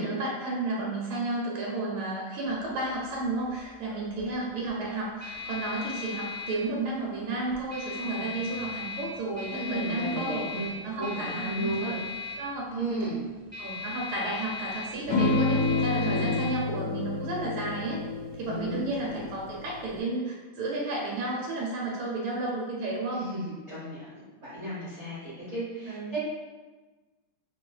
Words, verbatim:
Nếu bạn thân là bọn mình xa nhau từ cái hồi mà khi mà cấp ba học xong, đúng không? Là mình thì đi học đi học đại học, còn nó thì chỉ học tiếng một năm ở Việt Nam thôi, rồi xong rồi là đi du học Hàn Quốc rồi tận bảy Ừm, năm ra là cơ. vậy ha, Nó học ôi, cả bảy năm luôn trời ơi, á. nó học Ừm. ừ, nó học cả đại học, cả thạc sĩ bên đấy luôn ấy, thành ra là thời gian xa nhau của bọn mình nó cũng rất là dài ấy. Thì bọn mình đương nhiên là phải có cái cách để liên giữ liên hệ với nhau chứ làm sao mà chơi với nhau lâu được như thế, đúng không? Công nhận, bảy năm là xa thiệt á chứ. Ừ. Thế